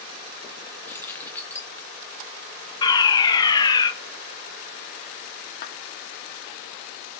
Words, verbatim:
(no speech)